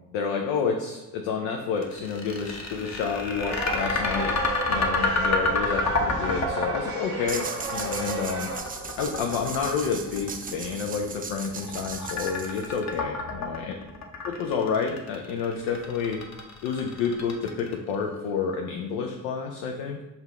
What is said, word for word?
they're like, oh, it's it's on Netflix, you know, give this give it a shot. We watched it last night, you know, it was actually good. So I was like, okay, you know, and um, I, I'm, I'm not really a big fan of like the Frankenstein story. It's okay, you know, and the book was alright. Uh, you know, it's definitely, it was a good book to pick apart for an English class, I think.